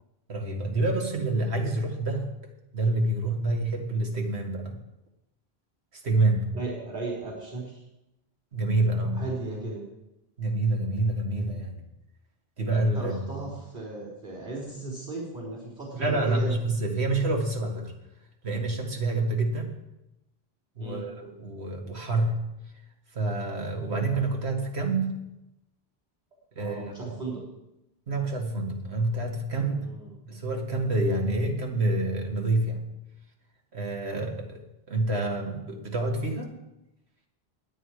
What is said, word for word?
رهيبة دي بقى. بص، اللي عايز يروح دهب ده اللي بيروح بقى يحب الاستجمام بقى. استجمام. رايقة رايقة بشكل. جميلة اه. هادية كده. جميلة جميلة جميلة يعني. دي بقى انت ال... رحتها في في عز الصيف ولا في الفترة لا اللي لا لا، مش هي؟ في الصيف، هي مش حلوة في الصيف على فكرة، لأن الشمس فيها جامدة جدا و... مم. و... وحر. ف وبعدين انا كنت قاعد في كامب. اه، مش عارف آه... فندق. لا مش عارف فندق، انا كنت قاعد في كامب. مم. بس هو الكامب يعني ايه، كامب نظيف يعني. آه... انت بتقعد فيها.